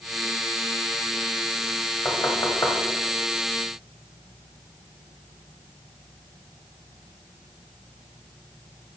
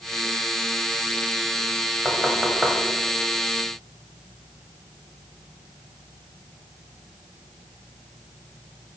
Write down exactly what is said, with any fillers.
(no speech)